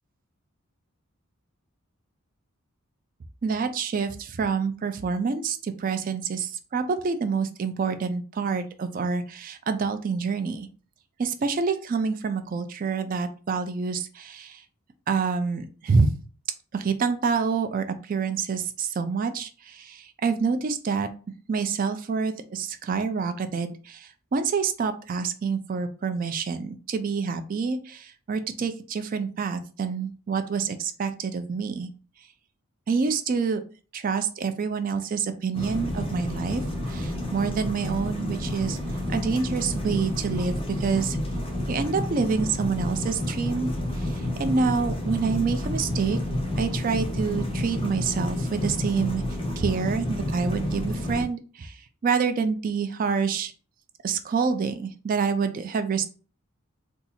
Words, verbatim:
That shift from performance to presence is probably the most important part of our adulting journey, especially coming from a culture that values um, pakitang tao or appearances so much. I've noticed that my self worth skyrocketed once I stopped asking for permission to be happy or to take a different path than what was expected of me. I used to trust everyone else's opinion of my life more than my own, which is a dangerous way to live because you end up living someone else's dream. And now, when I make a mistake, I try to treat myself with the same care that I would give a friend rather than the harsh scolding that I would have